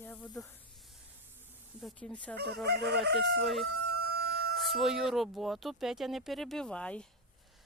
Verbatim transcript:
Я буду до кінця дороблювати свою, свою роботу. Петя, не перебивай.